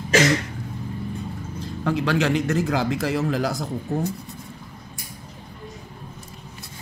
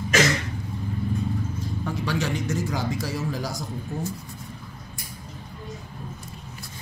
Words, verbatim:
Ang iban gani diri grabe kayo ang lala sa kuko.